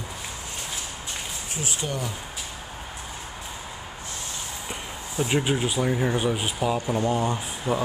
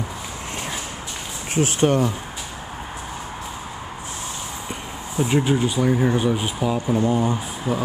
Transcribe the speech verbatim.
Just uh, the jigs are just laying here because I was just popping them off. But,